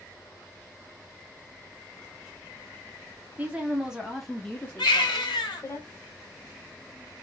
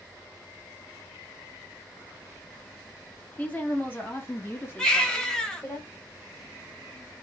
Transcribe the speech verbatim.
These animals are often beautifully colored.